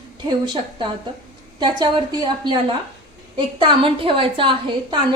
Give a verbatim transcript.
ठेवू शकतात. त्याच्यावरती आपल्याला एक तामण ठेवायचं आहे. तांदळा